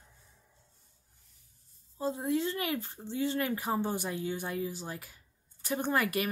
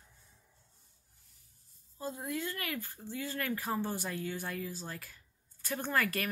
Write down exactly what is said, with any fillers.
Well, the username, the username combos I use, I use like, typically my gaming